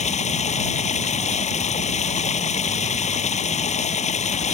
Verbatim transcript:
(no speech)